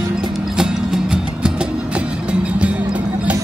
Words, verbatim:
(no speech)